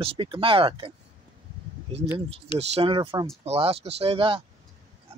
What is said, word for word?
to speak American. Isn't the senator from Alaska say that?